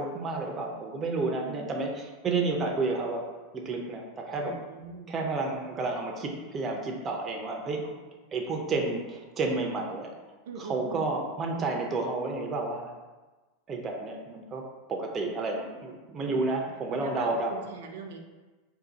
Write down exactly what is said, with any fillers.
มาก ๆ เลยหรือเปล่า ผมก็ไม่รู้นะเนี่ย แต่ไม่ ไม่ได้มีโอกาสคุยกับเขาแบบลึก ๆ นะ แต่แค่แบอบ ืม แค่กำลัง กำลังเอามาคิด พยายามคิดต่อเองว่า เฮ้ย ไอ้พวก Gen Gen ใหม่ ๆ เนี่ย อืเขาอ ๆ ก็มั่นใจในตัวเขาเองหรือเปล่าว่า ไอ้แบบเนี้ยมันก็ปกติอะไร อืม ไม่รู้นะ ผมก็ลองเดแล้วเราเป็นา ๆ คนแชร์เรื่องนี้